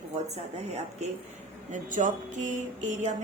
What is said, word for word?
बहुत ज़्यादा है। आपके जॉब के एरिया में